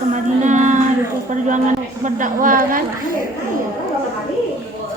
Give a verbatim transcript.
ke Madinah, itu perjuangan berdakwah kan.